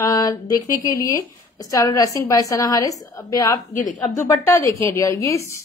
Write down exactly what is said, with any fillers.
देखने के लिए स्टाइल ड्रेसिंग बाय सना हारिस। अब आप ये देखिए, अब दुपट्टा देखें डियर, ये